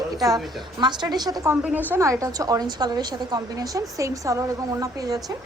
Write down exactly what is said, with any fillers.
এটা মাস্টার্ডের সাথে কম্বিনেশন, আর এটা হচ্ছে অরেঞ্জ কালারের সাথে কম্বিনেশন। সেম সালোয়ার এবং ওড়না পেয়ে যাচ্ছেন।